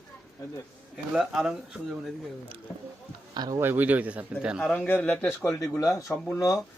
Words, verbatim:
এগুলা আরং সুযোগ আর ওই ভিডিও হইতেছে আপনি দেন আরঙ্গের লেটেস্ট কোয়ালিটি গুলা সম্পূর্ণ